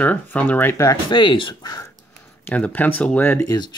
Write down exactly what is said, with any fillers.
from the right back phase. And the pencil lead is